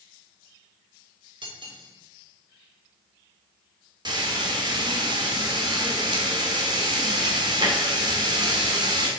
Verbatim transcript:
(no speech)